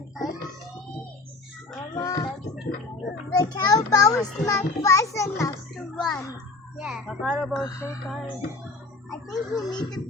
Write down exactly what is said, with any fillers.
The carabao is not fast enough to run. Yeah. The carabao is so tired. I think we need to